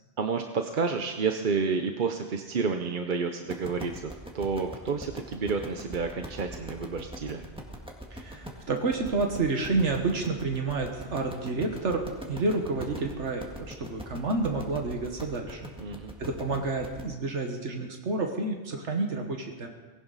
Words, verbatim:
А может, подскажешь, если и после тестирования не удается договориться, то кто все-таки берет на себя окончательный выбор стиля? В такой ситуации решение обычно принимает арт-директор или руководитель проекта, чтобы команда могла двигаться дальше. Мгм. Это помогает избежать затяжных споров и сохранить рабочий темп.